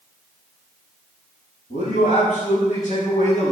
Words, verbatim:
Will you absolutely take away the